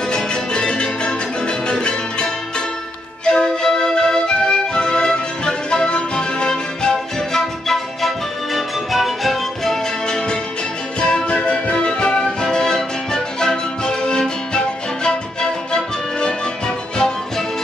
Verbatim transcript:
(no speech)